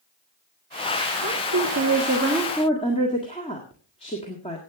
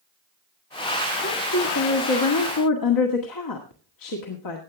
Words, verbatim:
I think there is a rain fort under the cap, she confided.